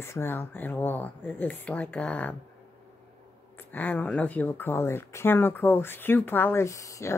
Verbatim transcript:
smell at all. It's like a, I don't know if you would call it chemical shoe polish. Uh,